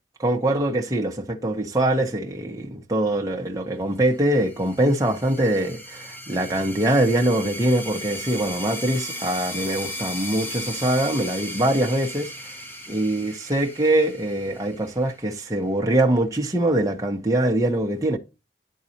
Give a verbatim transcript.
Concuerdo que sí, los efectos visuales y todo lo, lo que compete compensa bastante la cantidad de diálogo que tiene, porque sí, bueno, Matrix a mí me gusta mucho esa saga, me la vi varias veces y sé que eh, hay personas que se aburrían muchísimo de la cantidad de diálogo que tiene.